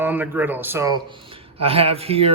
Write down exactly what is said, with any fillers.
on the griddle. So I have here